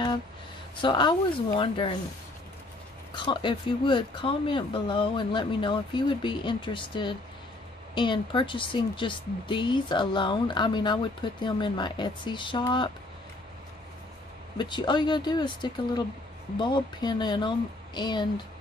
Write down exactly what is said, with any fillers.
have. So I was wondering, if you would comment below and let me know if you would be interested in purchasing just these alone. I mean, I would put them in my Etsy shop, but you all you gotta do is stick a little bulb pin in them, and